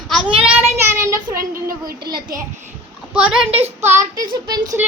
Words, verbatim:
അങ്ങനെയാണ് ഞാൻ എൻ്റെ ഫ്രണ്ടിൻ്റെ വീട്ടിലെത്തിയത്. അപ്പോൾ രണ്ട് പാർട്ടിസിപ്പൻസിൽ